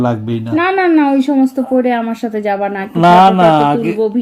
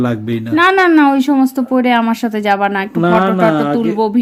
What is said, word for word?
লাগবেই না। না না না ওই সমস্ত পরে আমার সাথে যাবা না, একটু তুলবো।